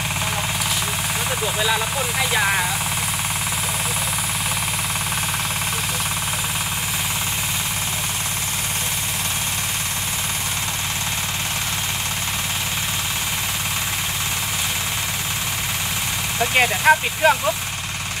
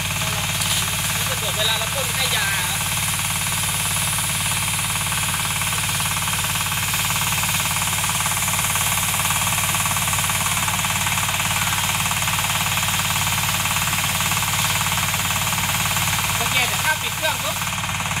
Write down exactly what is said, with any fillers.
มันสะดวกเวลาเราพ่นให้ยาสังเกตแต่ถ้าปิดเครื่องปุ๊บ